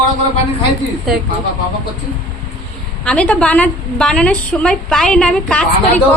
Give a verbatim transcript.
আমি তো বানানোর সময় পাই না, আমি কাজ করি।